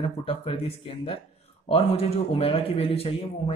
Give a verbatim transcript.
put up कर दी इसके अंदर, और मुझे जो ओमेगा की वैल्यू चाहिए वो मैं